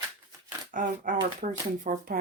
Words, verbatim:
of our person for